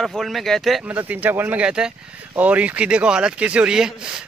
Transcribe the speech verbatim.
Fall में गए थे, मतलब तीन चार फॉल में गए थे और इसकी देखो हालत कैसी हो रही है।